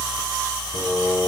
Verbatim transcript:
(no speech)